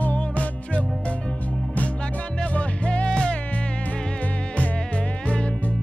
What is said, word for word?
on a trip like I never had.